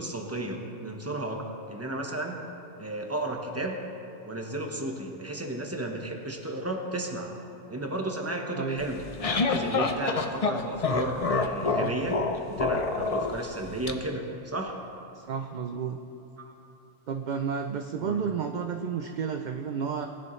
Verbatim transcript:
الصوتيه ننشرها اكتر، ان انا مثلا اقرا كتاب وانزله بصوتي بحيث ان الناس اللي ما بتحبش تقرا تسمع، لان برضه سماع الكتب حلو، بس اللي هي بتاعت افكار ايجابيه تبعد عن الافكار السلبيه وكده، صح؟ صح مظبوط. طب ما بس برضو الموضوع ده فيه مشكلة خفيفة، ان هو